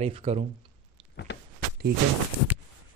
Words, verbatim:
तारीफ करूं, ठीक है।